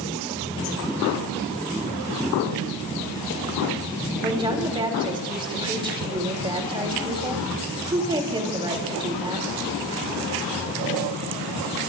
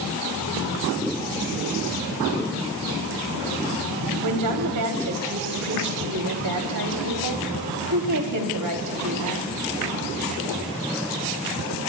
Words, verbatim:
When John the Baptist used to preach to Peter, baptize people, who gave him the right to do that?